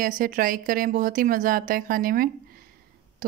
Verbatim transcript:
ऐसे ट्राई करें, बहुत ही मज़ा आता है खाने में।